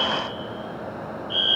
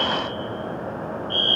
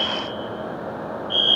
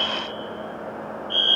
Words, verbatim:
(no speech)